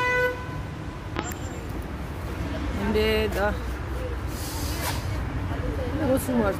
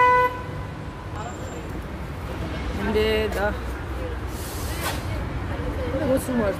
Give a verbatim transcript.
Hindi, dah. Aku semua.